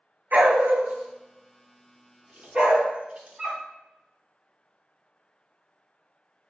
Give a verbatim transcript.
(no speech)